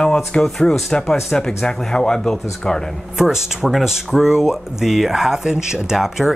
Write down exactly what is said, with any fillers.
Now let's go through step by step exactly how I built this garden. First, we're gonna screw the half inch adapter